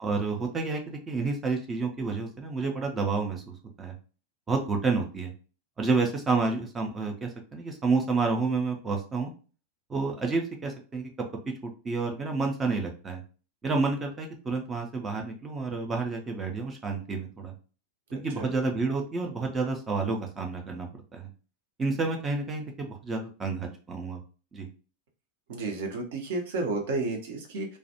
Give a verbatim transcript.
और होता क्या है कि देखिए इन्हीं सारी चीज़ों की वजह से ना मुझे बड़ा दबाव महसूस होता है, बहुत घुटन होती है। और जब ऐसे सामाजिक सम अ, कह सकते हैं ना कि समूह समारोहों में मैं पहुँचता हूँ, तो अजीब-सी कह सकते हैं कि कँपकँपी छूटती है और मेरा मन सा नहीं लगता है। मेरा मन करता है कि तुरंत वहाँ से बाहर निकलूँ और बाहर जाके बैठ जाऊँ शांति में थोड़ा। क्योंकि बहुत अच्छा। ज़्यादा भीड़ होती है और बहुत ज़्यादा सवालों का सामना करना पड़ता है। इनसे मैं कहीं न कहीं देखिए बहुत ज़्यादा तंग आ चुका हूँ अब। जी। जी, ज़रूर। देखिए, अक्सर होता है ये चीज़ कि